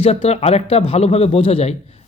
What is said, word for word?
যাত্রার আরেকটা ভালোভাবে বোঝা যায়